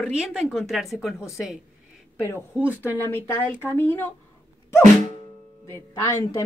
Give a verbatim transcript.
corriendo a encontrarse con José, pero justo en la mitad del camino, ¡pum!, de tanta